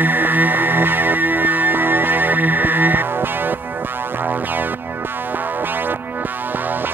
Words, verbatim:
(no speech)